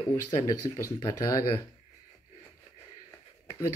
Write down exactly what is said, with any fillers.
Ostern, das sind bloß ein paar Tage.